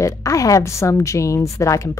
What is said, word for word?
But I have some jeans that I can